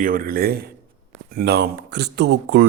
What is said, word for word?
அவர்களே, நாம் கிறிஸ்துவுக்குள்